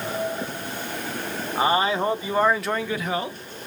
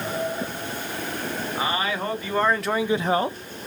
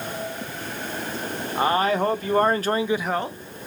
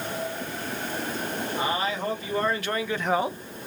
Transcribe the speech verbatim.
I hope you are enjoying good health.